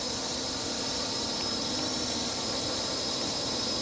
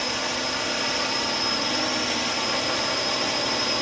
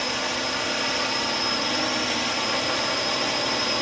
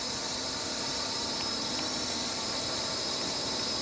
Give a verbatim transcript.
(no speech)